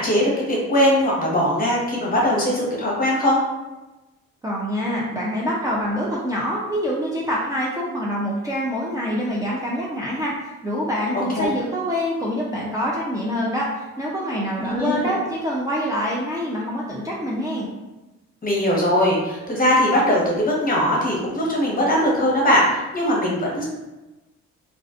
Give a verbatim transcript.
chế được cái việc quên hoặc là bỏ ngang khi mà bắt đầu xây dựng cái thói quen không? Còn nha, bạn hãy bắt đầu bằng bước thật nhỏ, ví dụ như chỉ tập hai phút hoặc đọc một trang mỗi ngày để mà giảm cảm giác ngại ha. Rủ bạn cùng xây OK. dựng thói quen cũng giúp bạn có trách nhiệm hơn đó. Nếu có ngày nào bạn quên đó, Ừm, chỉ cần quay lại ngay mà không có tự trách mình hen. mình hiểu rồi. Thực ra thì bắt đầu từ cái bước nhỏ thì cũng giúp cho mình bớt áp lực hơn đó bạn. Nhưng mà mình vẫn